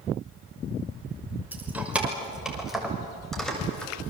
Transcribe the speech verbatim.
(no speech)